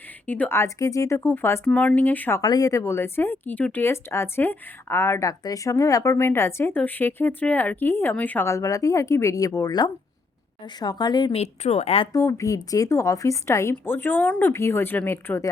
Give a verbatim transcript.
কিন্তু আজকে যেহেতু খুব ফার্স্ট মর্নিংয়ে সকালে যেতে বলেছে, কিছু টেস্ট আছে আর ডাক্তারের সঙ্গে অ্যাপয়েন্টমেন্ট আছে, তো সেক্ষেত্রে আর কি আমি সকালবেলাতেই আর কি বেরিয়ে পড়লাম। সকালের মেট্রো এত ভিড়, যেহেতু অফিস টাইম প্রচণ্ড ভিড় হয়েছিল মেট্রোতে।